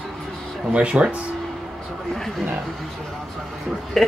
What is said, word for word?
Wanna wear shorts? No.